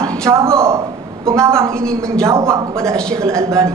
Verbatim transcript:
Cara penggarang ini menjawab kepada Syekh Al-Albani.